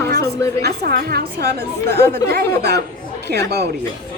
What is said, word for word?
House of living. I saw a house hunters the other day about Cambodia.